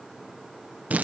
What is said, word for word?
(no speech)